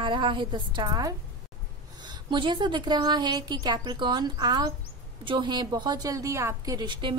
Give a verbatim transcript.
आ रहा है the star. मुझे ऐसा दिख रहा है कि कैप्रिकॉर्न आप जो हैं बहुत जल्दी आपके रिश्ते में